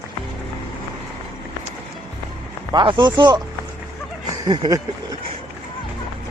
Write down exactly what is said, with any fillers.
ป้าสู้ๆ